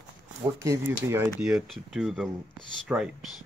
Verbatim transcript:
what gave you the idea to do the stripes?